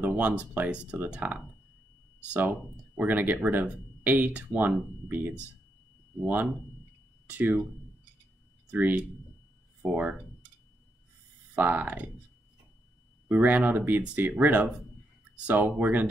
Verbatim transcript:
the ones place to the top. So we're going to get rid of eight one beads. One, two, three, four, five. We ran out of beads to get rid of, so we're going to